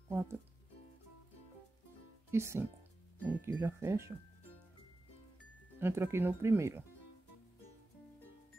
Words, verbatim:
quatro e cinco. Aí aqui eu já fecho. Entro aqui no primeiro.